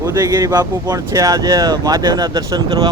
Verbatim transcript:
ઉદયગીરી બાપુ પણ છે આજે મહાદેવના દર્શન કરવા